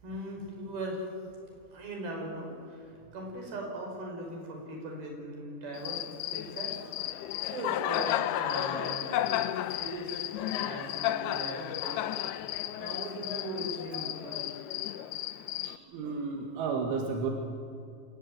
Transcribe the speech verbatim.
Mm, well, you never know. Companies are often looking for people with diverse skill sets, so it's not uh, easy to find someone reliable. Now, what do you think? Uh, Mm, oh, that's a good